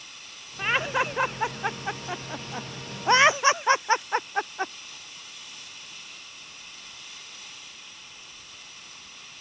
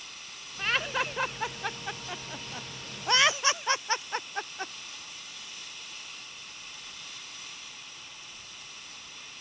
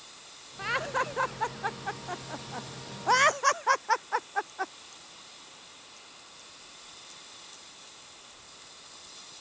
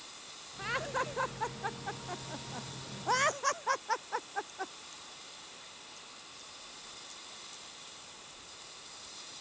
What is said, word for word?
(no speech)